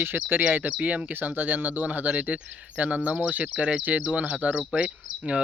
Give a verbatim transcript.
शेतकरी आहेत P M किसानचा ज्यांना दोन हजार येते त्यांना नमो शेतकऱ्याचे दोन हजार रुपये